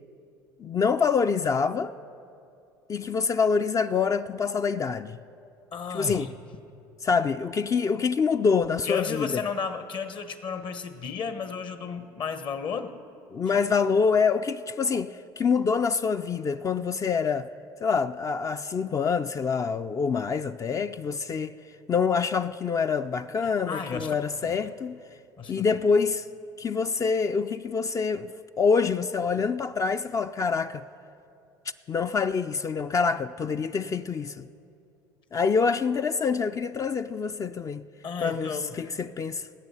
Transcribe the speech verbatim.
não valorizava e que você valoriza agora com o passar da idade? Ai. Tipo assim, sabe? O que que, o que, que mudou na sua vida? Que antes você não dava, que antes eu, tipo, eu não percebia, mas hoje eu dou mais valor? Mais valor é... O que que, tipo assim, que mudou na sua vida quando você era, sei lá, há cinco anos, sei lá, ou mais até, que você não achava que não era bacana, ah, que não era certo, e depois que você... O que que você... Hoje, você olhando pra trás, você fala, caraca, não faria isso ainda. Caraca, poderia ter feito isso. Aí eu achei interessante, aí eu queria trazer pra você também. Ah, pra ver então... o que, que você pensa.